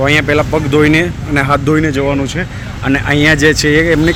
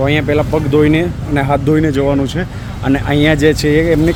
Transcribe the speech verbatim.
અહીંયા પહેલાં પગ ધોઈને અને હાથ ધોઈને જવાનું છે અને અહીંયા જે છે એ એમની